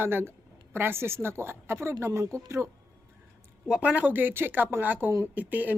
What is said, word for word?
nag-process na ko, approve naman ko, pero wa pa na ko gi-check up ang akong A T M